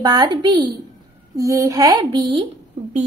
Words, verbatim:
बाद बी, ये है बी, बी